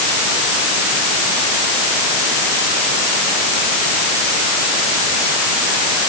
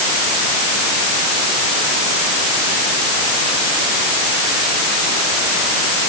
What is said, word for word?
(no speech)